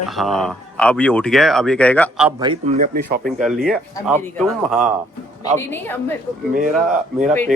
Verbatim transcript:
हाँ अब ये उठ गया, अब ये कहेगा अब भाई तुमने अपनी शॉपिंग कर ली है, अब तुम हाँ अब नहीं, अब मेरे को मेरा मेरा